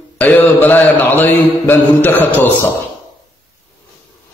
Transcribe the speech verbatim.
ayadoo balaaya dhacday baan hurdo ka toosa